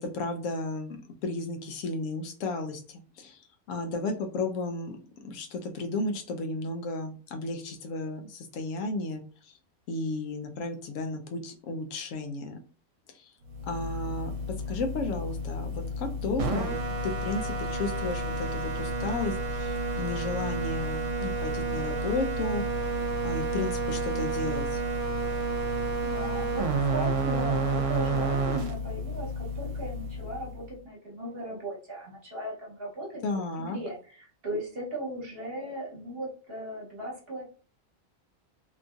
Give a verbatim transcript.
Это правда признаки сильной усталости. А, давай попробуем что-то придумать, чтобы немного облегчить твое состояние и направить тебя на путь улучшения. А, подскажи, пожалуйста, вот как долго ты, в принципе, чувствуешь вот эту вот усталость и нежелание ну, ходить на работу, а, и, в принципе, что-то делать? Сразу эта усталость у меня появилась, как только я начала работать на этой новой работе. А начала я там работать в Так. октябре. То есть это уже ну, вот, э, два с половиной